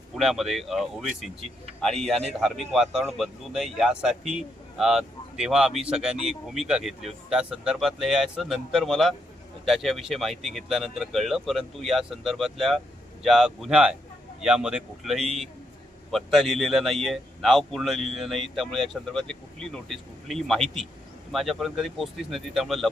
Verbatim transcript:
पुण्यामध्ये ओवेसींची, आणि याने धार्मिक वातावरण बदलू नये यासाठी तेव्हा आम्ही सगळ्यांनी एक भूमिका घेतली होती. त्या संदर्भातलं हे असं नंतर मला त्याच्याविषयी माहिती घेतल्यानंतर कळलं, परंतु या संदर्भातल्या ज्या गुन्हा आहे यामध्ये कुठलंही पत्ता लिहिलेला नाही आहे, नाव पूर्ण लिहिलेलं नाही, त्यामुळे या संदर्भातली कुठली नोटीस कुठलीही माहिती माझ्यापर्यंत कधी पोहोचलीच नाही. त्यामुळे